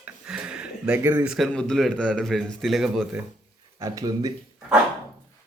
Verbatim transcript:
దగ్గర తీసుకొని ముద్దులు పెడతాడట ఫ్రెండ్స్, తినకపోతే. అట్లుంది.